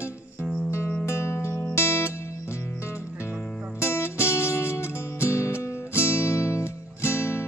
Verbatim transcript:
(no speech)